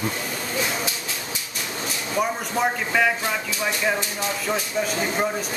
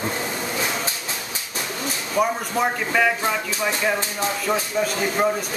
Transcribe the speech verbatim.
Farmers Market bag brought to you by Catalina Offshore Specialty Produce.